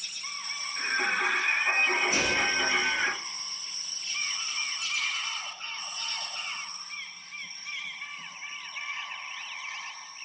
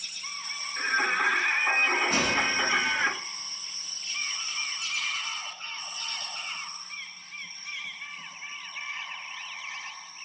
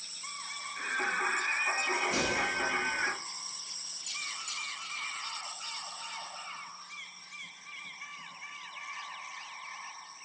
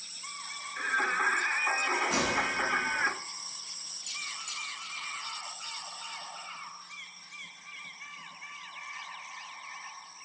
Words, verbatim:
(no speech)